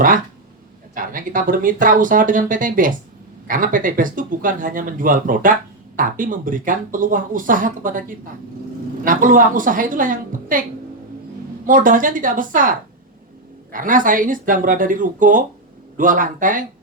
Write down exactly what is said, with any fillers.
Caranya kita bermitra usaha dengan P T Best. Karena P T Best itu bukan hanya menjual produk, tapi memberikan peluang usaha kepada kita. Nah, peluang usaha itulah yang penting. Modalnya tidak besar. Karena saya ini sedang berada di ruko, dua lantai,